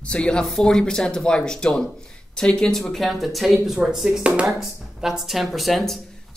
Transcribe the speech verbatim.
So you'll have forty percent of Irish done. Take into account that tape is worth sixty marks, that's ten percent.